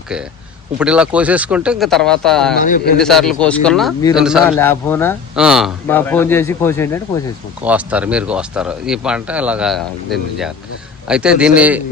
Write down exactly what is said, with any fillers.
Okay, ఇప్పుడు ఇలా కోసేసుకుంటే ఇంకా తర్వాత ఎన్నిసార్లు కోసుకున్నా ఫోన్ చేసి కోసేయండి అంటే కోసేసుకుంటాం. కోస్తారు, మీరు కోస్తారు ఈ పంట ఇలాగా దీన్ని. అయితే దీన్ని